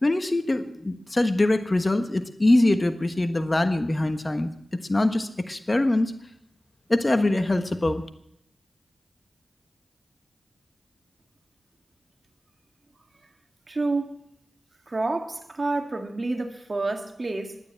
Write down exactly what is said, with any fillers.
When you see di- such direct results, it's easier to appreciate the value behind science. It's not just experiments, it's everyday health support. True, crops are probably the first place